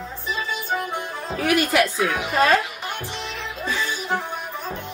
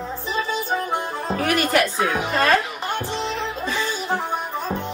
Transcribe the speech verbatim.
Uni Tetsu, okay?